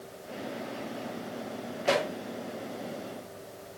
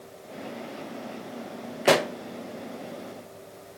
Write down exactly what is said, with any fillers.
(no speech)